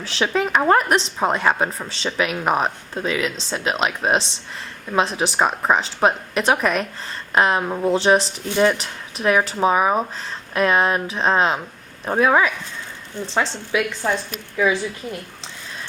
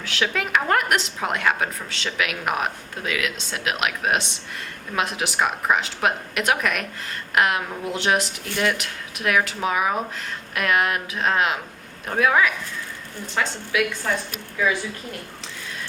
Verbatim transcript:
Shipping? I want this probably happened from shipping, not that they didn't send it like this. It must have just got crushed, but it's okay. Um, we'll just eat it today or tomorrow, and um, it'll be alright. It's nice and big size zucchini.